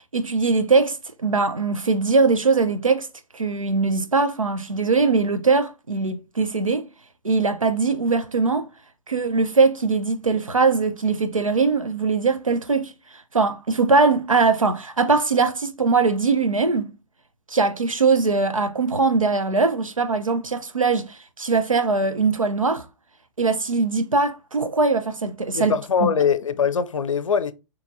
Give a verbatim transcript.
Étudier des textes, bah, on fait dire des choses à des textes qu'ils ne disent pas. Enfin, je suis désolée, mais l'auteur, il est décédé et il n'a pas dit ouvertement que le fait qu'il ait dit telle phrase, qu'il ait fait telle rime, voulait dire tel truc. Enfin, il faut pas... à- Enfin, à part si l'artiste, pour moi, le dit lui-même, qu'il y a quelque chose euh, à comprendre derrière l'œuvre. Je sais pas, par exemple, Pierre Soulages qui va faire euh, une toile noire, et bah s'il dit pas pourquoi il va faire cette... Mais cette- parfois, on les... mais par exemple, on les voit, les